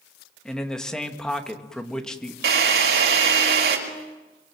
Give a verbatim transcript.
and in the same pocket from which the